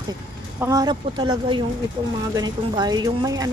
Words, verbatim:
Pangarap ko talaga yung itong mga ganitong bahay, yung may ano